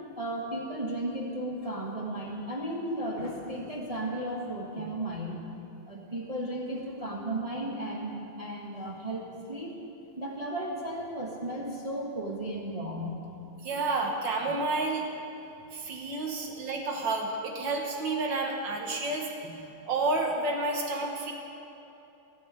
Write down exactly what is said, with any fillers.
Uh, people drink it to calm the mind. I mean, uh, this take the example of uh, chamomile. Uh, people drink it to calm the mind and and uh, help sleep. The flower itself uh, smells so cozy and warm. Yeah, chamomile feels like a hug. It helps me when I'm anxious or when my stomach feels